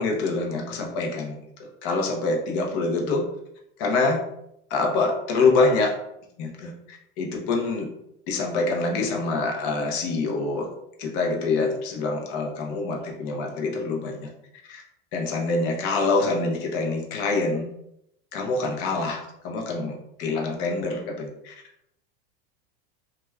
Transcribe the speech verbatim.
Itu loh yang aku sampaikan gitu. Kalau sampai tiga puluh gitu karena, apa, terlalu banyak gitu. Itu pun disampaikan lagi sama, eee, C-E-O kita gitu ya, terus dia bilang, eee, "Kamu mate punya materi terlalu banyak dan seandainya kalau seandainya kita ini klien, kamu akan kalah, kamu akan kehilangan tender," katanya.